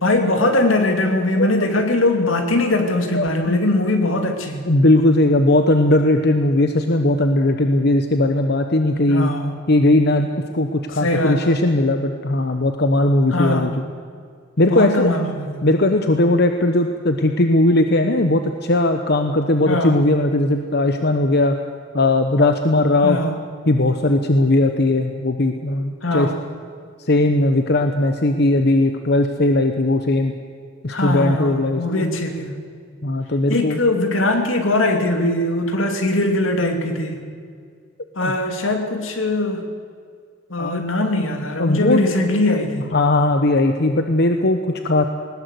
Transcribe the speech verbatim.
भाई बहुत underrated movie है, मैंने देखा कि लोग बात ही नहीं करते उसके बारे में, लेकिन मूवी बहुत अच्छी है। बिल्कुल सही कहा, बहुत अंडररेटेड मूवी है, सच में बहुत अंडररेटेड मूवी है, जिसके बारे में बात ही नहीं कही हाँ, की गई, ना उसको कुछ खास सही बात है। अप्रिशिएशन मिला, बट हाँ बहुत कमाल मूवी थी यार मुझे। हाँ, मेरे को बहुत ऐसा कमाल मूवी मेरे को ऐसे छोटे मोटे एक्टर जो ठीक ठीक मूवी लेके आए ना, ये बहुत अच्छा काम करते हैं, बहुत अच्छी हाँ, मूवियाँ बनाते हैं, जैसे आयुष्मान हो गया, अ, राजकुमार राव हाँ, की बहुत सारी अच्छी मूवी आती है, वो भी अ, चाहे हाँ, सेम विक्रांत मैसी की अभी एक ट्वेल्थ फेल आई थी, वो सेम हाँ, हाँ, स्टूडेंट हो हाँ, गया वो भी इसमें। अच्छी थी। हाँ तो मेरे को एक विक्रांत की एक और आई थी अभी, वो थोड़ा सीरियल किलर टाइप की थी। आ, शायद कुछ आ, नाम नहीं याद आ रहा मुझे, वो अभी रिसेंटली आई थी। हाँ हाँ अभी आई थी, बट मेरे को कुछ खास